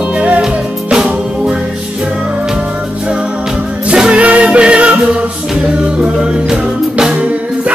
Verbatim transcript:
Don't waste your time. Tell me how you feel. You're still a young man.